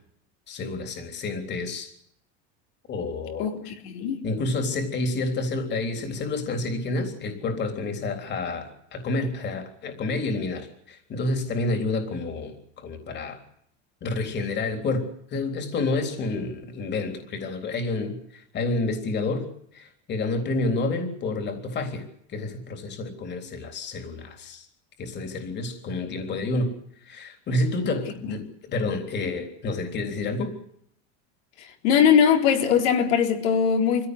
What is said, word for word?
células senescentes o Ok. incluso ce- hay ciertas células, hay cé- células cancerígenas, el cuerpo las comienza a, a comer, a, a comer y eliminar. Entonces también ayuda como, como para regenerar el cuerpo. Eh, Esto no es un invento. Cuidado. Hay un, hay un investigador que ganó el premio Nobel por la autofagia, que es ese proceso de comerse las células que están inservibles con un tiempo de ayuno. Porque si tú te... Perdón, eh, no sé, ¿quieres decir algo? No, no, no, pues, o sea, me parece todo muy